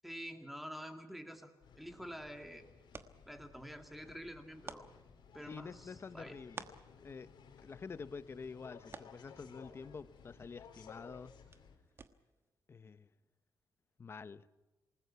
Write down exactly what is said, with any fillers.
Sí, no, no, es muy peligrosa. Elijo la de la de tartamudear, sería terrible también, pero, pero es Y no es, no es más, tan está bien. terrible. Eh, la gente te puede querer igual. Si te empezás todo el tiempo, vas a salir lastimado. eh, mal.